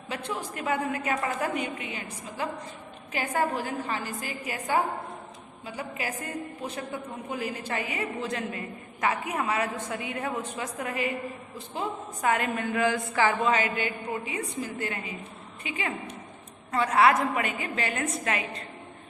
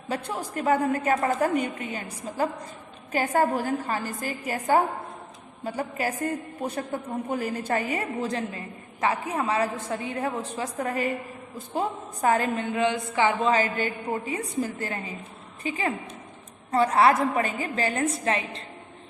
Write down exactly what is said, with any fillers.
बच्चों उसके बाद हमने क्या पढ़ा था, न्यूट्रिएंट्स, मतलब कैसा भोजन खाने से कैसा मतलब कैसे पोषक तत्व हमको लेने चाहिए भोजन में, ताकि हमारा जो शरीर है वो स्वस्थ रहे, उसको सारे मिनरल्स, कार्बोहाइड्रेट, प्रोटीन्स मिलते रहें। ठीक है, और आज हम पढ़ेंगे बैलेंस डाइट।